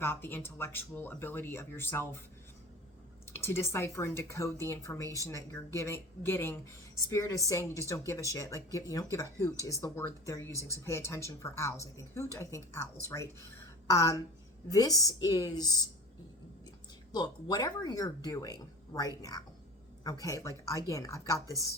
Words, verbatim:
about the intellectual ability of yourself to decipher and decode the information that you're giving, getting. Spirit is saying you just don't give a shit. Like, give, you don't give a hoot is the word that they're using. So pay attention for owls. I think hoot, I think owls, right? Um, this is, look, whatever you're doing right now, okay? Like, again, I've got this